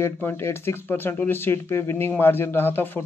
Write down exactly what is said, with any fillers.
eight point eight six percent और इस seat पे विनिंग मार्जिन रहा था